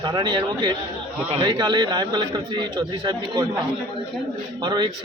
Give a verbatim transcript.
ધારાની એડવોકેટ ગઈકાલે નાયબ કલેક્ટર શ્રી ચૌધરી સાહેબની કોર્ટમાં મારો એક